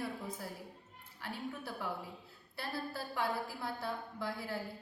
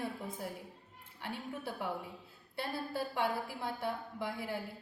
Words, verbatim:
कोसळले आणि मृत पावले. त्यानंतर पार्वती माता बाहेर आली